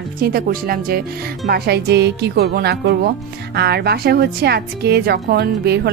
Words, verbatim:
চিন্তা করছিলাম যে বাসায় যে কি করব না করব। আর বাসায় হচ্ছে আজকে যখন বের